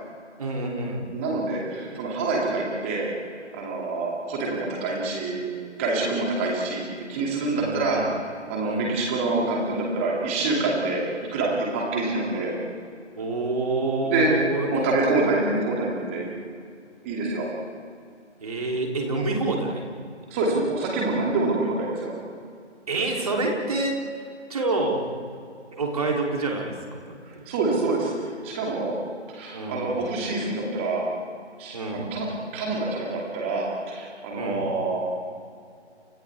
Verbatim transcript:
うんうんうん。なので、そのハワイとか行って、あのホテルも高いし、外食も高いし、気にするんだったら、あのメキシコのカンクンだったら、いっしゅうかんでいくらっていうパッケージなんで、おで、もう食べ放題、飲み放題なんで、いいですよ。えー、え、飲み放題？そうです、お酒も何でも飲み放題ですよ。えー、それって超お買い得じゃないですか。そうです、そうです。しかも、うん、あのオフシーズンだったら、うん、カナダとかだったら、あのー